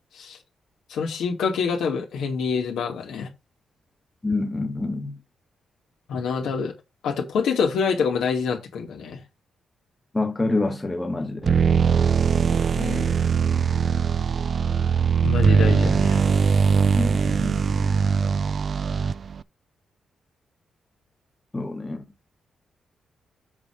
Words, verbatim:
その進化系が多分ヘンリー・エイズバーガーね。うんうんうん。あの、多分。あと、ポテトフライとかも大事になってくるんだね。わかるわ、それはマジで。マジで大事だね。そうね。